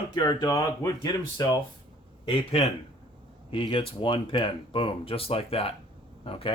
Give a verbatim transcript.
junkyard dog would get himself a pin. He gets one pin. Boom, just like that. Okay.